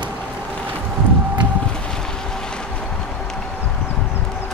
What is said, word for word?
(no speech)